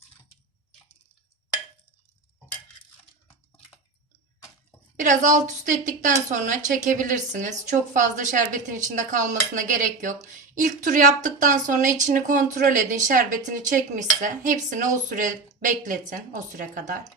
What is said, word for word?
Biraz alt üst ettikten sonra çekebilirsiniz. Çok fazla şerbetin içinde kalmasına gerek yok. İlk tur yaptıktan sonra içini kontrol edin. Şerbetini çekmişse hepsini o süre bekletin. O süre kadar.